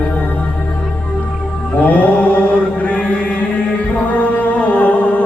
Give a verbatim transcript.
Oh